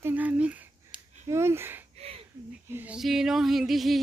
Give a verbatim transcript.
namin yun. Sino hindi